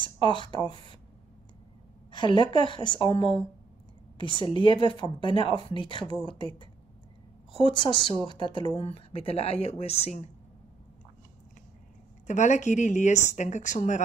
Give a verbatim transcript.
agt af. Gelukkig is almal wie se lewe van binne af nuut geword het. God sal sorg dat hulle hom met hulle eie oë sien. Terwyl ek hierdie lees, dink ek sommer